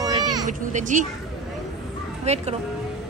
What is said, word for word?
Already मौजूद है जी, wait करो।